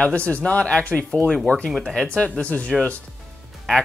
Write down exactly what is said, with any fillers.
Now this is not actually fully working with the headset, this is just